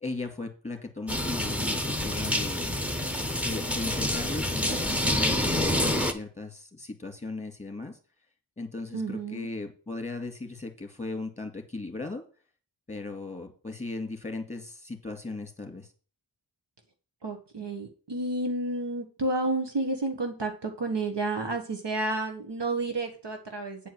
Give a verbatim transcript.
ella fue la que tomó como la iniciativa de de de intentarlo y como de resolver ciertas situaciones y demás. Entonces, creo Ujú. que podría decirse que fue un tanto equilibrado, pero, pues sí, en diferentes situaciones, tal vez. Okey. Y, mm, ¿tú aún sigues en contacto con ella, así sea no directo a través de